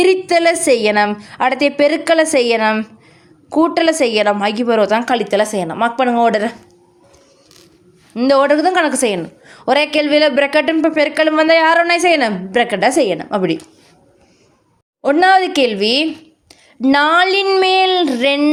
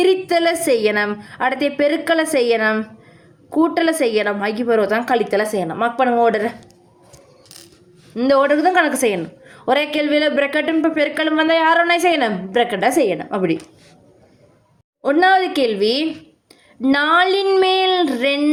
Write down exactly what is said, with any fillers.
பிரித்தலை செய்யணும், அடுத்து பெருக்கலை செய்யணும், கூட்டலை செய்யணும், ஐக்கு பிறகு தான் கழித்தலை செய்யணும். மார்க் பண்ணுங்க ஆர்டர். இந்த ஆர்டருக்கு தான் கணக்கு செய்யணும். ஒரே கேள்வியில் பிரக்கெட்டும் இப்போ பெருக்கலும் வந்தால் யார் ஒன்றா செய்யணும்? பிரக்கெட்டாக செய்யணும். அப்படி ஒன்றாவது கேள்வி, நாலின் மேல் ரெண்டு